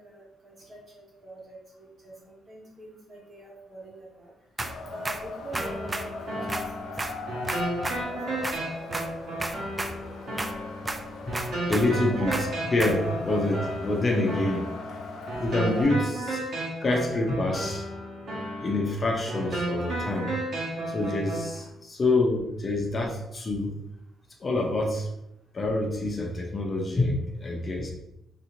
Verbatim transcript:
uh, construction projects which uh, sometimes feels like they are falling apart. Uh, before they A little bit, yeah, but, it, but then again, you can build skyscrapers in a fractions of time. So there's so there's that too. It's all about priorities and technology, I guess.